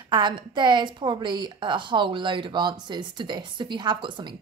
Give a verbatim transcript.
Um, there's probably a whole load of answers to this. So if you have got something